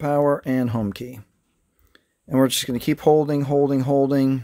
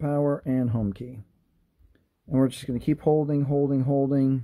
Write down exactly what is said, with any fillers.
power, and home key. And we're just going to keep holding, holding, holding